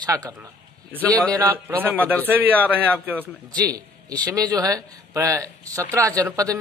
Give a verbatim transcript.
अच्छा करना, ये मेरा प्रमुख मदरसे भी आ रहे हैं आपके उसमें जी। इसमें जो है सत्रह जनपद में